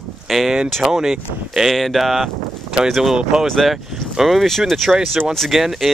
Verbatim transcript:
and Tony. And uh, Tony's doing a little pose there. We're going to be shooting the Tracer once again in